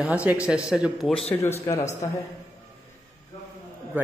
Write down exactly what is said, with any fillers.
यहाँ से एक्सेस है जो पोर्ट से जो इसका रास्ता है